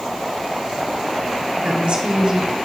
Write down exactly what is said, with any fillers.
That must be easy.